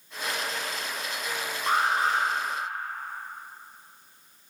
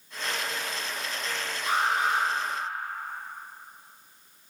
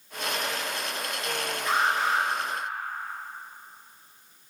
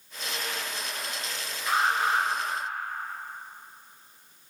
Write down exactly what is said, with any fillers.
(no speech)